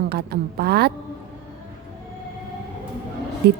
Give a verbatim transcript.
angkat empat,